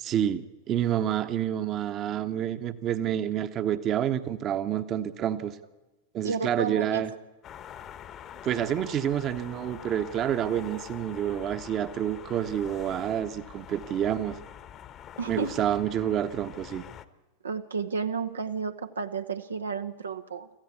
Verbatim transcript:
Sí, y mi mamá, y mi mamá me, me- pues me, me alcahueteaba y me compraba un montón de trompos. ¿Y Entonces, ahora claro, yo cuál juegas? era, pues hace muchísimos años no, pero claro, era buenísimo. Yo hacía trucos y bobadas y competíamos. Me gustaba mucho jugar trompos, sí. Aunque yo nunca he sido capaz de hacer girar un trompo.